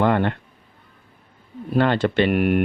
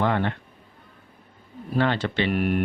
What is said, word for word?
ว่านะน่าจะเป็น